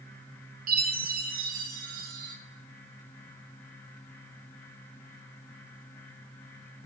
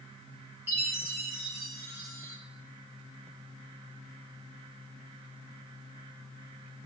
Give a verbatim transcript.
(no speech)